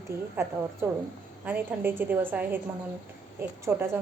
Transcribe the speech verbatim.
ती हातावर चोळून आणि थंडीचे दिवस आहेत म्हणून एक छोटा